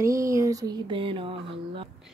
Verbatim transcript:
Many years we've been all alone.